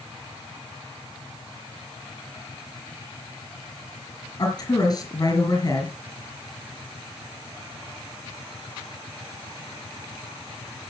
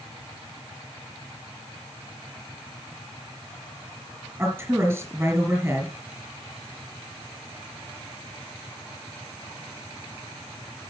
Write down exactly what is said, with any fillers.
Arcturus right overhead.